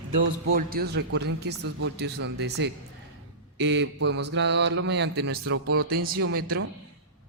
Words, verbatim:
dos voltios. Recuerden que estos voltios son D C. Eh, podemos graduarlo mediante nuestro potenciómetro